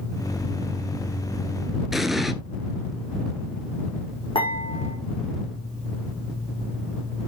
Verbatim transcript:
(no speech)